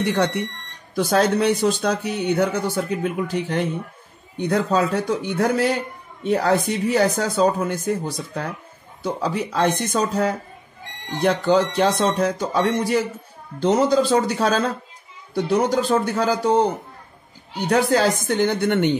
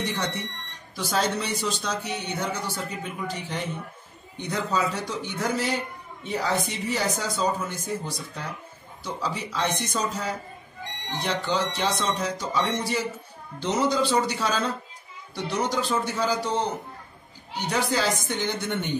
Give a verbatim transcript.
दिखाती तो शायद मैं सोचता कि इधर का तो सर्किट बिल्कुल ठीक है ही, इधर फॉल्ट है, तो इधर में ये आईसी भी ऐसा शॉर्ट होने से हो सकता है। तो अभी आईसी शॉर्ट है या क्या शॉर्ट है, तो अभी मुझे दोनों तरफ शॉर्ट दिखा रहा ना, तो दोनों तरफ शॉर्ट दिखा रहा, तो इधर से आईसी से लेना देना नहीं है।